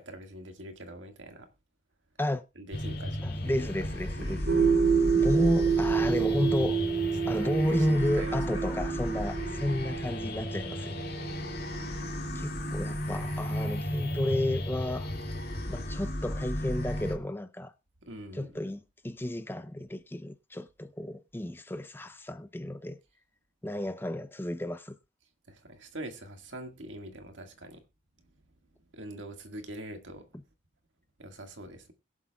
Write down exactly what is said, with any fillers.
ったら別にできるけどみたいな。あ、できるかじゃん。ですですですです。ボー、あーでも本当あのボーリング後とかそんなそんな感じになっちゃいますよね。結構やっぱあの筋トレは、まあ、ちょっと大変だけどもなんか、うん、ちょっといいちじかんでできるちょっとこういいストレス発散っていうのでなんやかんや続いてます。確かにストレス発散っていう意味でも確かに運動を続けれると良さそうですね。